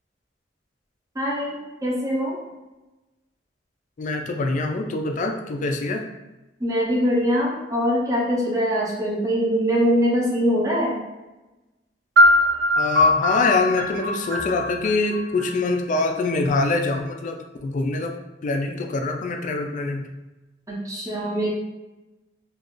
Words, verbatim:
हाय, कैसे हो? मैं तो बढ़िया हूँ। तू बता, तू कैसी है? मैं भी बढ़िया। और क्या क्या चल रहा है आजकल? कहीं घूमने वूमने का सीन हो रहा है? आ, हाँ यार, मैं तो मतलब सोच रहा था कि कुछ मंथ बाद मेघालय जाऊँ, मतलब घूमने का प्लानिंग तो कर रहा था मैं, ट्रैवल प्लानिंग। अच्छा। मे